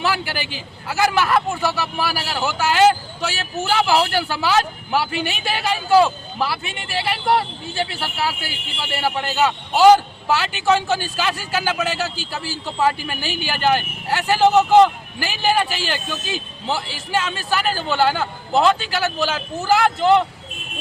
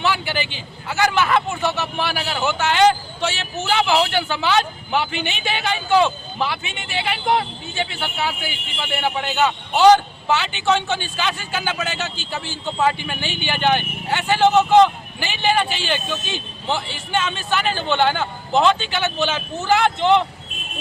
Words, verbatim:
अपमान करेगी। अगर महापुरुषों का अपमान अगर होता है तो ये पूरा बहुजन समाज माफी नहीं देगा, इनको माफी नहीं देगा, इनको बीजेपी सरकार से इस्तीफा देना पड़ेगा और पार्टी को इनको निष्कासित करना पड़ेगा कि कभी इनको पार्टी में नहीं लिया जाए। ऐसे लोगों को नहीं लेना चाहिए, क्योंकि इसने अमित शाह ने जो बोला है ना, बहुत ही गलत बोला है। पूरा जो